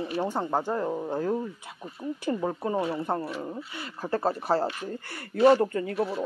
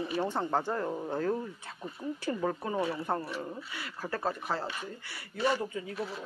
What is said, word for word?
영상 맞아요. 아유, 자꾸 끊긴 뭘 끊어, 영상을. 갈 때까지 가야지. 유아독전 이거 보러